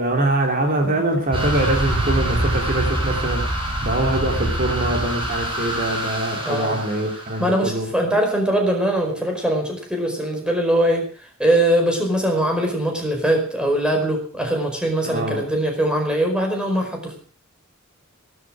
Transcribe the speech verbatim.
لو انا هلعبها فعلا فهتابع لازم كل مسافه كده اشوف مثلا ده هو هيبقى في الفورمه، ده مش عارف ايه، ده ده بطوله اه عامله ايه، الكلام ما ده انا بشوف، كله. انت عارف انت برضه ان انا ما بتفرجش على ماتشات كتير، بس بالنسبه لي اللي هو ايه، أه بشوف مثلا هو عامل ايه في الماتش اللي فات او اللي قبله، اخر ماتشين مثلا كانت اه الدنيا فيهم عامله ايه، وبعدين اول ما حطه